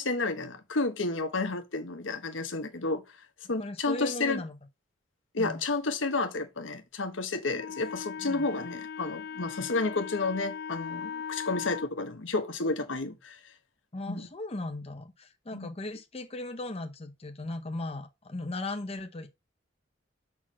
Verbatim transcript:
してんなみたいな、空気にお金払ってんのみたいな感じがするんだけど、そのちゃんとしてる、いや、ちゃんとしてるドーナツはやっぱね、ちゃんとしてて、やっぱそっちの方がね、あの、まあさすがにこっちのね、あの、口コミサイトとかでも評価すごい高いよ。ああ、そうなんだ。なんかクリスピークリームドーナツっていうと、なんかまあ、あの、並んでると